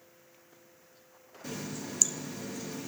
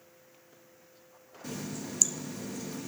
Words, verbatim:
(no speech)